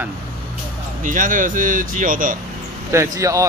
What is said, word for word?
你现在这个是机油的，对，机油哦。